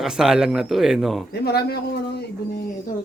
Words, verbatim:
Kasalang na to eh, no? Eh, marami akong ano, ibon ni ito.